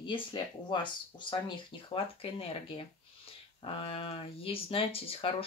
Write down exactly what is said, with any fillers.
Если у вас у самих нехватка энергии, есть, знаете, хороший